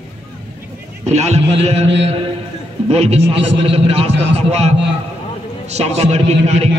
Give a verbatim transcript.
फिलहाल बॉल के साथ प्रयास करता हुआ शॉट का खिलाड़ी